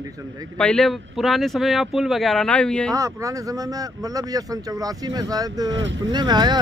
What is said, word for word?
पहले पुराने समय में यहाँ पुल वगैरह ना हुई है? हाँ, पुराने समय में, मतलब ये सन चौरासी में शायद सुनने में आया